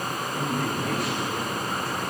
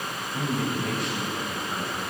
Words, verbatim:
indignation.